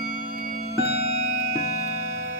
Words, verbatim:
(no speech)